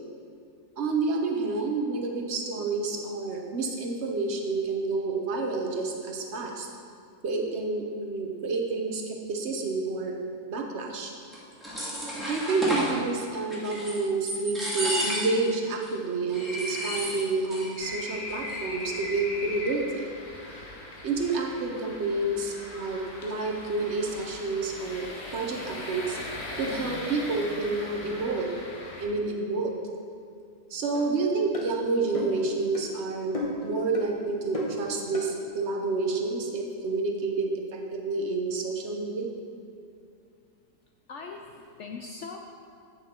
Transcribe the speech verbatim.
On the other hand, negative stories or misinformation can go viral just as fast, creating, I mean, creating skepticism or backlash. I think countries and governments need to engage actively and transparently on social platforms to build credibility. Interactive campaigns like live Q and A sessions or project updates could help people feel more involved. I mean involved. So, do you think younger generations are more likely to trust these collaborations if communicated effectively in social media? I think so.